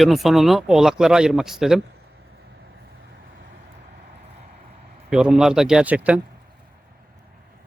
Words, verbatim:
Videonun sonunu oğlaklara ayırmak istedim. Yorumlarda gerçekten